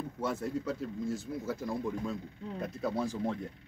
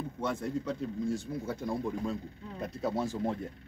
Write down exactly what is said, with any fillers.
tu kuanza hivi pate Mwenyezi Mungu kati naomba ulimwengu mm. katika Mwanzo moja